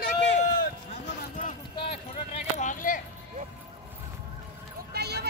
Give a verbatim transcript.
छोटा ट्रैक है, भाग ले।